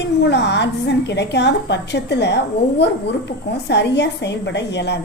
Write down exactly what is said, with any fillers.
மூலம் ஆக்சிஜன் கிடைக்காத பட்சத்தில் ஒவ்வொரு உறுப்புக்கும் சரியாக செயல்பட இயலாது.